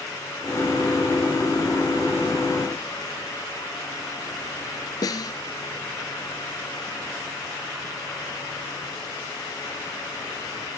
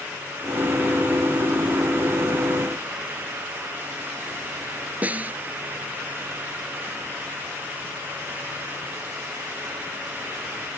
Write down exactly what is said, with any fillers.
(no speech)